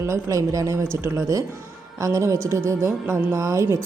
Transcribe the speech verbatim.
ഫ്ലെയിമിലാണ് വെച്ചിട്ടുള്ളത്. അങ്ങനെ വെച്ചിട്ട് ഇത് നന്നായി മിക്സ്